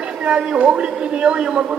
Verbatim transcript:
ನಾನು ಹೋಗ್ಲಿಕ್ಕಿದೆಯೋ ಈ ಮಗು